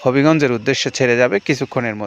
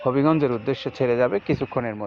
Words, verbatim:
হবিগঞ্জের উদ্দেশ্যে ছেড়ে যাবে কিছুক্ষণের মধ্যে।